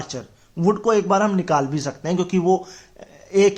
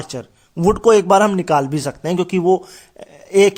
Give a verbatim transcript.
Archer. Would को एक बार हम निकाल भी सकते हैं क्योंकि वो एक